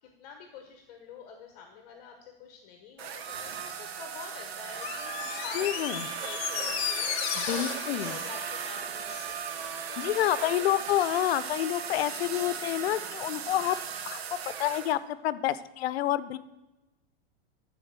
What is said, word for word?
कितना भी कोशिश कर लो, अगर सामने वाला आपसे खुश नहीं होता है तो आपका स्वभाव ऐसा है कि हुँ, आप हुँ। वही करोगे, आप बिल्कुल। किसी और बात पे ध्यान नहीं दोगे। जी हाँ, कई लोग तो हाँ, कई लोग तो ऐसे भी होते हैं ना कि उनको आप आपको पता है कि आपने अपना बेस्ट किया है और बिल